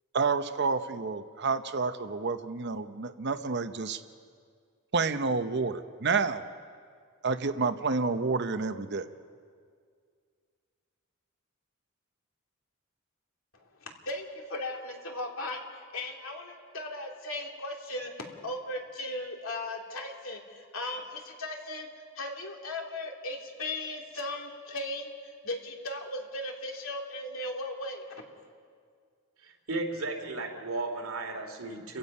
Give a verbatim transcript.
Irish coffee or hot chocolate or whatever, you know, n- nothing like just plain old water. Now I get my plain old water in every day. Thank you for that, Mister Vauban. And I want to throw that same question over to uh, Tyson. Um, Mister Tyson, have you ever experienced some pain that you thought was beneficial, and in what way? Yeah, exactly like Rob and I actually too.